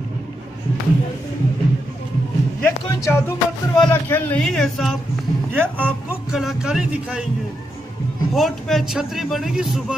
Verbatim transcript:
ये कोई जादू मंत्र वाला खेल नहीं है साहब, ये आपको कलाकारी दिखाएंगे। होठ पे छतरी बनेगी सुबह।